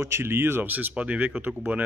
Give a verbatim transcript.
utilizo, ó, vocês podem ver que eu tô com o boné